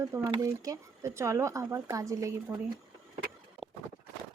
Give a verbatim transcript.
তোমাদেরকে। তো চলো আবার কাজে লেগে পড়ি।